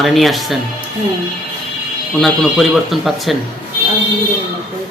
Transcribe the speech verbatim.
নিয়ে আসছেন, ওনার কোনো পরিবর্তন পাচ্ছেন?